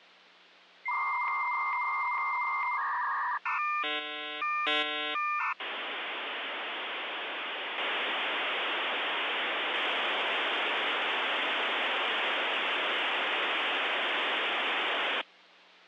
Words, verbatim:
(no speech)